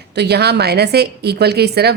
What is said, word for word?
तो यहाँ माइनस है, इक्वल के इस तरफ